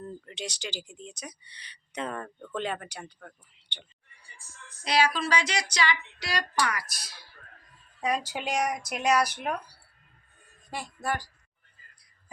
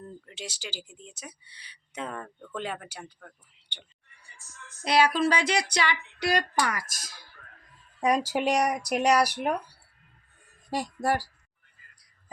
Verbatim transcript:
রেস্টে রেখে দিয়েছে, তা হলে আবার জানতে পারবো। চলো, এখন বাজে চারটে পাঁচ, এখন ছেলে ছেলে আসলো, নে ধর।